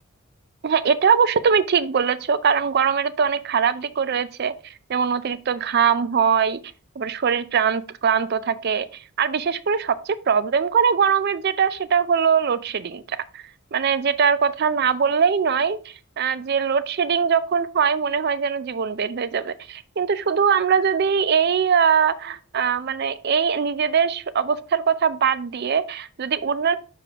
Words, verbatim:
হ্যাঁ, এটা অবশ্য তুমি ঠিক বলেছো, কারণ গরমের তো অনেক খারাপ দিকও রয়েছে। যেমন অতিরিক্ত ঘাম হয়, তারপর শরীর ক্লান্ত ক্লান্ত থাকে। আর বিশেষ করে সবচেয়ে প্রবলেম করে গরমের যেটা, সেটা হলো লোডশেডিংটা। মানে যেটার কথা না বললেই নয়। আহ, যে লোডশেডিং যখন হয় মনে হয় যেন জীবন বের হয়ে যাবে। কিন্তু শুধু আমরা যদি এই আহ, আহ, মানে এই নিজেদের স- অবস্থার কথা বাদ দিয়ে যদি অন্য